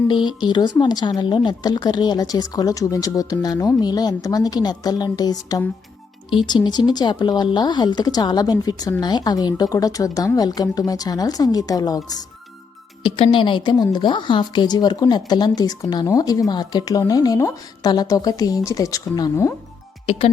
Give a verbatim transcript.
అండి ఈరోజు మన ఛానల్లో నెత్తల కర్రీ ఎలా చేసుకోవాలో చూపించబోతున్నాను. మీలో ఎంతమందికి నెత్తళ్ళు అంటే ఇష్టం? ఈ చిన్ని చిన్ని చేపల వల్ల హెల్త్కి చాలా బెనిఫిట్స్ ఉన్నాయి. అవేంటో కూడా చూద్దాం. Welcome to my channel Sangeetha vlogs. ఇక్కడ నేనైతే ముందుగా హాఫ్ కేజీ వరకు నెత్తలను తీసుకున్నాను. ఇవి మార్కెట్లోనే నేను తలతోక తీయించి తెచ్చుకున్నాను. ఇక్కడ